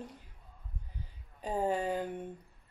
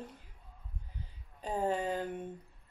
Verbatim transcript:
Um,